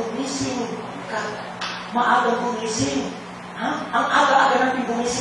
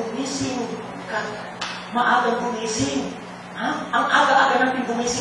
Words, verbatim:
Gumising ka. Maagang gumising. Ha? Ang aga-aga natin gumising.